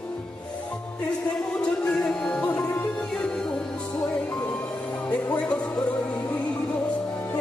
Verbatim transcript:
Desde mucho tiempo repitiendo un sueño de juegos prohibidos.